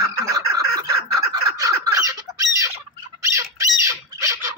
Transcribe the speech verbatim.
(no speech)